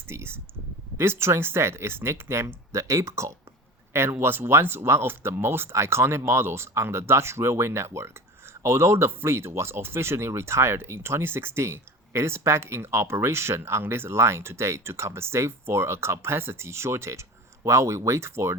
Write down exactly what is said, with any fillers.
This train set is nicknamed the Ape-Kop and was once one of the most iconic models on the Dutch railway network. Although the fleet was officially retired in twenty sixteen, it is back in operation on this line today to compensate for a capacity shortage while we wait for